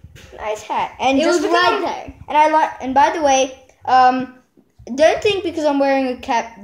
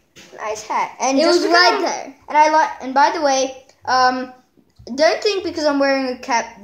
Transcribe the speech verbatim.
Nice hat. And it was right there. And I like. And by the way, um, don't think because I'm wearing a cap